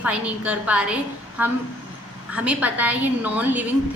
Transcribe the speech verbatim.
नहीं कर पा रहे, हम हमें पता है ये नॉन लिविंग